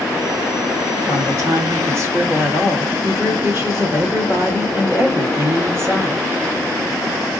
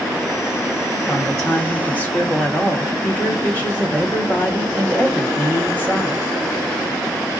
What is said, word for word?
From the time he could scribble at all, he drew pictures of everybody and everything in sight.